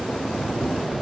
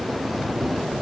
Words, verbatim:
(no speech)